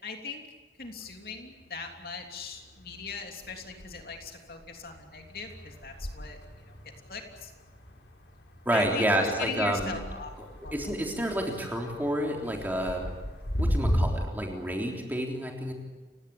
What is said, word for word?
I think consuming that much media, especially because it likes to focus on the negative, because that's what, you know, gets clicks. I Right, think yeah, just it's like, getting yourself um, off it's of is there like a term for it? Like, uh, whatchamacallit, like rage baiting, I think